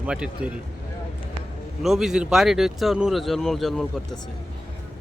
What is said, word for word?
মাটির তৈরি। নবীজির বাড়িটা হচ্ছে নূরে জলমল জলমল করতেছে।